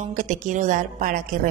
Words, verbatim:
que te quiero dar para que